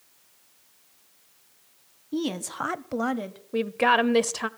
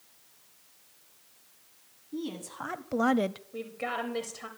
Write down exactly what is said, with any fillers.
He is hot-blooded. We've got him this time.